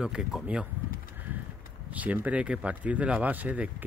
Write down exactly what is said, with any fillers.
lo que comió. Siempre hay que partir de la base de que